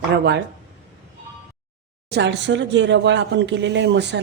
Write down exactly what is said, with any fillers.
रवाळ जाडसर जे रवाळ आपण केलेलं आहे मसाला